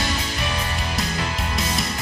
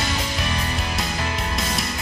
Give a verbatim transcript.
(no speech)